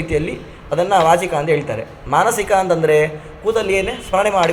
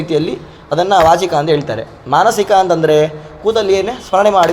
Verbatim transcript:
ರೀತಿಯಲ್ಲಿ ಅದನ್ನು ವಾಚಿಕ ಅಂತ ಹೇಳ್ತಾರೆ. ಮಾನಸಿಕ ಅಂತಂದರೆ ಕೂತಲ್ಲಿ ಏನೇ ಸ್ಮರಣೆ ಮಾಡಿ